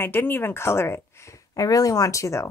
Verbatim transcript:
I didn't even color it. I really want to though.